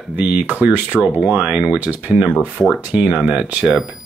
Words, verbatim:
the clear strobe line, which is pin number fourteen on that chip,